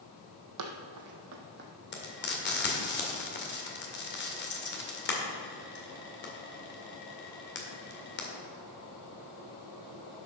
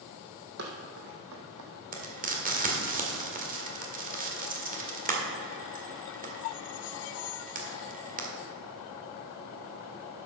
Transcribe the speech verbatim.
(no speech)